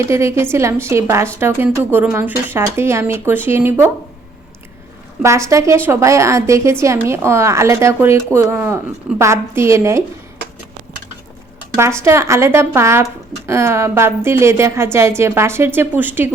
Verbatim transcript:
কেটে রেখেছিলাম সেই বাঁশটাও কিন্তু গরু মাংসের সাথেই আমি কষিয়ে নিব। বাঁশটাকে সবাই দেখেছি আমি আলাদা করে বাপ দিয়ে নেয়। বাঁশটা আলাদা বাপ বাপ দিলে দেখা যায় যে বাঁশের যে পুষ্টি